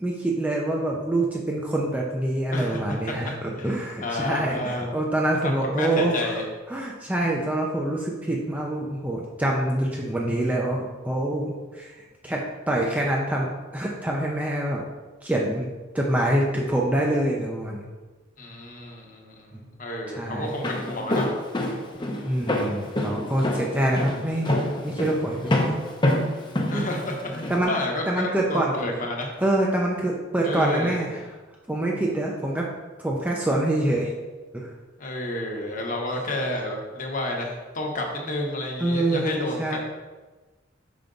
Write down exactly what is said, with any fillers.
ไม่คิดเลยว่าแบบลูกจะเป็นคนแบบนี้อะไรประมาณนี้ใช่ตอนนั้นผมบอกโอ้ใช่ตอนนั้นผมรู้สึกผิดมากโอ้โหจำจนถึงวันนี้เลยว่าโอ้แค่ต่อยแค่นั้นทำทำให้แม่แบบเขียนจดหมายถึงผมได้เลยอะไรประมาณนี้ใช่เราก็เสียใจนะครับไม่ไม่คิดว่าผลแต่มันแต่มันเกิดก่อนเออแต่มันคือเปิดก่อนนะแม่ผมไม่ผิดนะผมก็ผมแค่สวนเฉยเออเราก็แค่เรียกว่านะโต้กลับนิดนึงอะไรอย่างเงี้ยอย่าให้โดนกัน